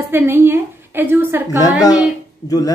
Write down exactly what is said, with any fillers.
नहीं है। ये जो सरकार ने जो